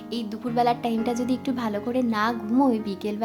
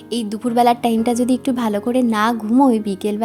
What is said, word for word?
এই দুপুরবেলার টাইমটা যদি একটু ভালো করে না ঘুমোই, বিকেল